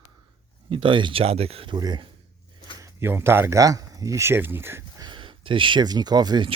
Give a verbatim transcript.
I to jest dziadek, który ją targa, i siewnik. To jest siewnikowy